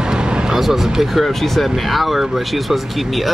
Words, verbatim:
I was supposed to pick her up, she said an hour, but she was supposed to keep me up.